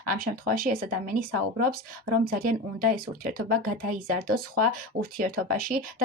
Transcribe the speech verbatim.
ამ შემთხვევაში ეს ადამიანი საუბრობს, რომ ძალიან უნდა ეს ურთიერთობა გადაიზარდოს სხვა ურთიერთობაში და